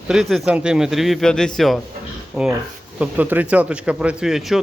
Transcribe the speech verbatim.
тридцять сантиметрів і п'ятдесят. О. Тобто тридцяточка працює чітко.